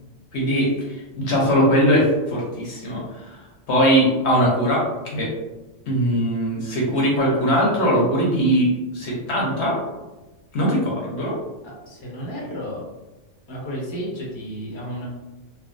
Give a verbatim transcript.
quindi già solo quello è fortissimo. Poi ha una cura che mm, se curi qualcun altro lo curi di settanta? Non ricordo. Ah, se non erro, ma con le Sage ti ha una